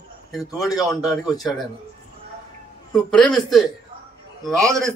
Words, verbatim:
నీకు తోడుగా ఉండడానికి వచ్చాడు ఆయన. నువ్వు ప్రేమిస్తే, నువ్వు ఆదరిస్తే